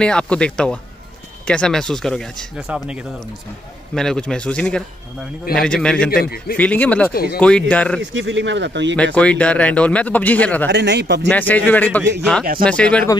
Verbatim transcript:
आपको देखता हुआ कैसा महसूस करोगे आज? जैसा आपने किया था मैंने कुछ महसूस ही नहीं करा। मैंने मैंने जनता फीलिंग है, मतलब कोई डर, इसकी फीलिंग मैं बताता हूँ, मैं कोई डर एंड ऑल। मैं तो पबजी खेल रहा था। अरे नहीं, पबजी मैं स्टेज पे बैठ के, हाँ मैं स्टेज पे बैठ